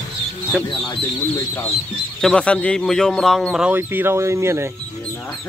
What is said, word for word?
Chấp bà sân gì mà vô mà đong mà rôi pi rôi miền này